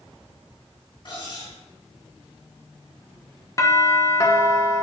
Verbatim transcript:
(no speech)